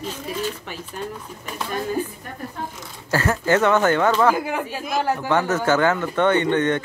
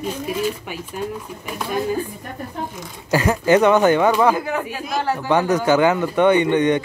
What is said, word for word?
Mis queridos paisanos y paisanas. ¿Esa vas a llevar, va? Sí, van descargando todo y